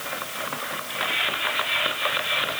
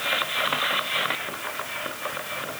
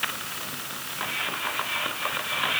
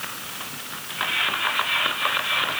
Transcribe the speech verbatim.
(no speech)